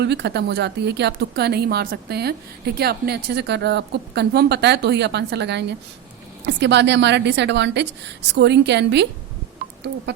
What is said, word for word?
भी खत्म हो जाती है कि आप तुक्का नहीं मार सकते हैं, ठीक है। आपने अच्छे से कर, आपको कंफर्म पता है तो ही आप आंसर लगाएंगे। इसके बाद है हमारा डिसएडवांटेज, स्कोरिंग कैन बी, तो